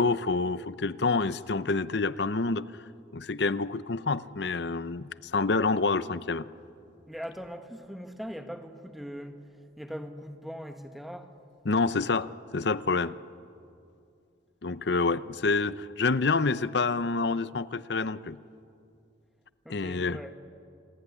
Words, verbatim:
faut faut que tu aies le temps et si tu es en plein été, il y a plein de monde, donc c'est quand même beaucoup de contraintes, mais euh, c'est un bel endroit le cinquième. Mais attends, en plus, rue Mouffetard, il n'y a pas beaucoup de, il y a pas beaucoup de bancs, et cetera. Non, c'est ça, c'est ça le problème. Donc euh, ouais, c'est, j'aime bien, mais c'est pas mon arrondissement préféré non plus. Ok, Et ouais.